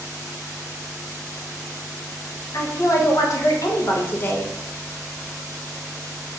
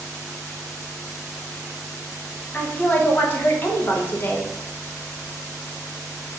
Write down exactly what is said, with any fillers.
I feel I don't want to hurt anybody today.